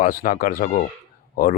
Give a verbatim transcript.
उपासना कर सको और